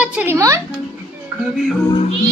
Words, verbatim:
হচ্ছে লিমন?